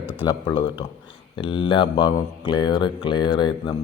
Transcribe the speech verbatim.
ഘട്ടത്തിൽ അപ്പോൾ ഉള്ളത് കേട്ടോ. എല്ലാ ഭാഗവും ക്ലിയർ ക്ലിയർ ആയിട്ട് നമ്മൾ